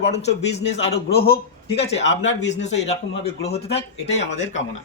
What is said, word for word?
বরঞ্চ বিজনেস আরো গ্রো হোক, ঠিক আছে, আপনার বিজনেসও এরকম ভাবে গ্রো হতে থাক, এটাই আমাদের কামনা।